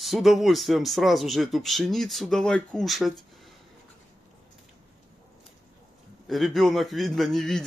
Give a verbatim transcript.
С удовольствием сразу же эту пшеницу давай кушать. Ребенок, видно, не видит.